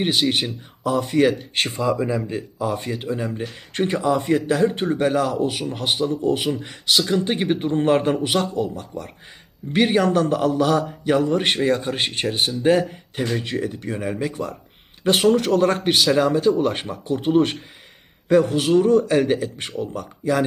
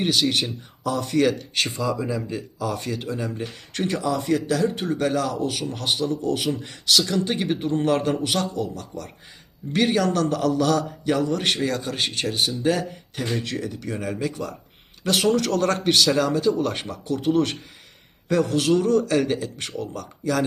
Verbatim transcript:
Birisi için afiyet, şifa önemli, afiyet önemli. Çünkü afiyette her türlü bela olsun, hastalık olsun, sıkıntı gibi durumlardan uzak olmak var. Bir yandan da Allah'a yalvarış ve yakarış içerisinde teveccüh edip yönelmek var. Ve sonuç olarak bir selamete ulaşmak, kurtuluş ve huzuru elde etmiş olmak. Yani